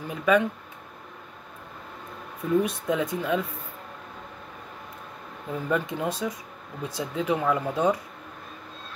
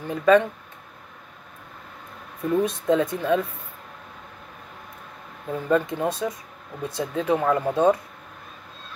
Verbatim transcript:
من البنك فلوس تلاتين ألف من بنك ناصر، وبتسددهم على مدار